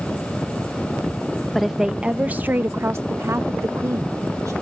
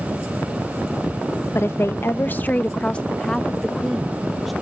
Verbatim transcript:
But if they ever strayed across the path of the queen,